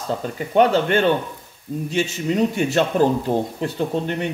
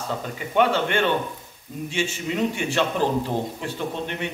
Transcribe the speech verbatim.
perché qua davvero in dieci minuti è già pronto questo condimento.